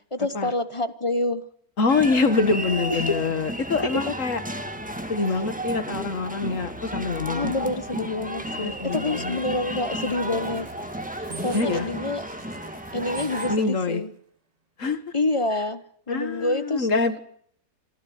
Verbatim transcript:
Itu Apa? Scarlet Heart Ryuh. Oh iya, bener bener bener. Itu emang Itu kayak sedih banget sih kata orang-orang ya, aku sampai nggak mau Oh nonton. bener, sedih banget sih. Itu Aduh. tuh beneran kayak sedih banget. Karena Iya ya? ending-nya ending-nya juga Ending sedih sih. Goy. Iya, ending Goy Ah, itu nggak hap sedih.